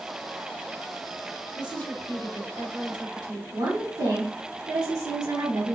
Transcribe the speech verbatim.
This is repeated with every interpretation. One would think that as he seems to have every